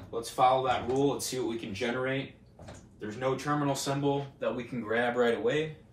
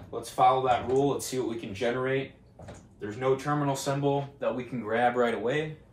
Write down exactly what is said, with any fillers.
Let's follow that rule. Let's see what we can generate. There's no terminal symbol that we can grab right away.